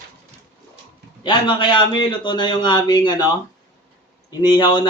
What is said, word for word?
Yan mga kayami, luto na yung aming ano, inihaw na